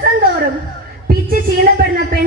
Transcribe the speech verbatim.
തോറും പിച്ച് ചീന്തപ്പെടുന്ന പെൺ